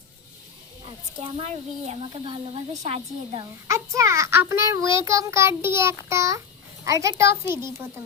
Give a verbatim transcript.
আজকে আমার বিয়ে, আমাকে ভালোভাবে সাজিয়ে দাও। আচ্ছা, আপনার ওয়েলকাম কার্ড দিয়ে একটা আর একটা টফি দিই প্রথমে।